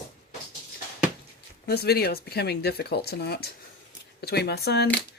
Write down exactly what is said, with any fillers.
This video is becoming difficult tonight. Between my son